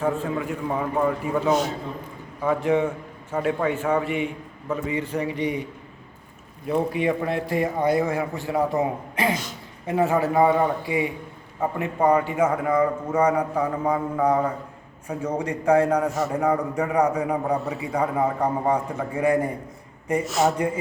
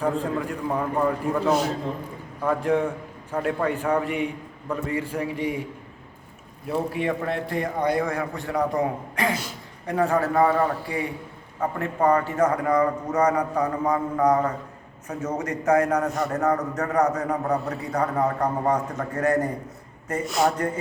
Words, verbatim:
ਹਰਸਿਮਰਜੀਤ ਮਾਨ party ਵੱਲੋਂ ਅੱਜ ਸਾਡੇ ਭਾਈ ਸਾਹਿਬ ਜੀ ਬਲਬੀਰ ਸਿੰਘ ਜੀ ਜੋ ਕਿ ਆਪਣੇ ਇੱਥੇ ਆਏ ਹੋਏ ਹਨ ਕੁਛ ਦਿਨਾਂ ਤੋਂ, ਇਹਨਾਂ ਸਾਡੇ ਨਾਲ ਰਲ ਕੇ ਆਪਣੀ ਪਾਰਟੀ ਦਾ ਸਾਡੇ ਨਾਲ ਪੂਰਾ ਇਹਨਾਂ ਤਨ ਮਨ ਨਾਲ ਸੰਯੋਗ ਦਿੱਤਾ। ਇਹਨਾਂ ਨੇ ਸਾਡੇ ਨਾਲ ਦਿਨ ਰਾਤ ਇਹਨਾਂ ਬਰਾਬਰ ਕੀਤਾ, ਸਾਡੇ ਨਾਲ ਕੰਮ ਵਾਸਤੇ ਲੱਗੇ ਰਹੇ ਨੇ। ਅਤੇ ਅੱਜ